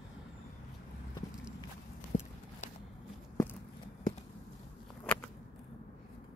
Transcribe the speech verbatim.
(no speech)